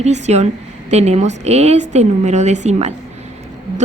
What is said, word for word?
división tenemos este número decimal.